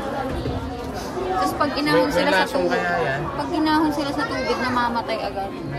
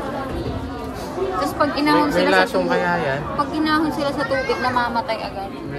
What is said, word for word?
Tapos pag inahon sila sa tubig, pag inahon sila sa tubig, namamatay agad.